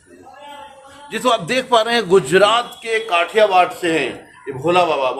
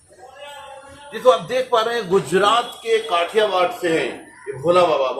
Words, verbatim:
जिसको आप देख पा रहे हैं गुजरात के काठियावाड़ से हैं ये भोला बाबा।